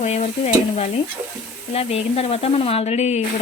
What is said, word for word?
పోయే వరకు వేగనివ్వాలి. ఇలా వేగిన తర్వాత మనం ఆల్రెడీ